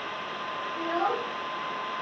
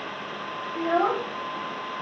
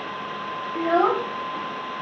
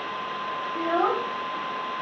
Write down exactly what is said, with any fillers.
Hello?